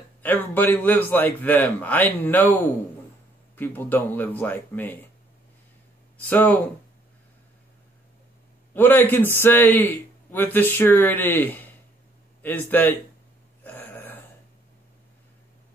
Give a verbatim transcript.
everybody lives like them. I know people don't live like me. So, what I can say with the surety is that